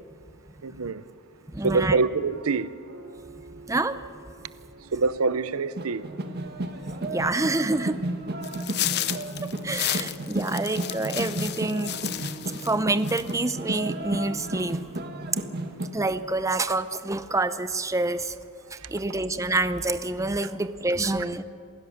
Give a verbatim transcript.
Mhm. So the And solution is tea. uh, So the solution is tea. yeah, yeah, like uh, everything for mental peace, we need sleep. Like uh, lack of sleep causes stress, irritation, anxiety, even like depression.